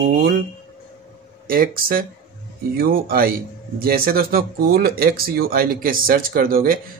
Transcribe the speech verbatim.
Cool x you आई। जैसे दोस्तों cool x you आई लिख के सर्च कर दोगे